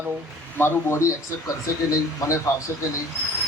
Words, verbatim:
મારું body accept કરશે કે નહીં, મને ફાવશે કે નહીં.